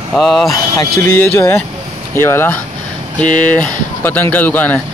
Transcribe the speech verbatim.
Actually ये जो है ये वाला ये पतंग का दुकान है।